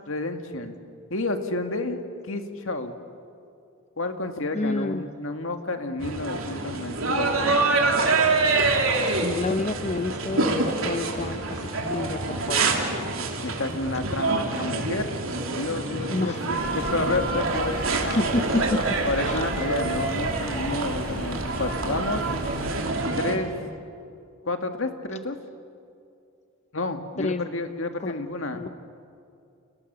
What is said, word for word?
Redemption. Y opción D, Kiss Show, cual considera que ganó un, un Oscar en mil novecientos noventa. La única que me he visto esta es una trama concierto. Vamos. tres, cuatro, tres, tres, dos. No, yo no he perdido, yo no he perdido ninguna.